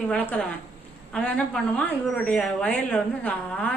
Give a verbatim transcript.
வளர்க்குறாங்க. அவன் என்ன பண்ணுவான், இவருடைய வயலில் வந்து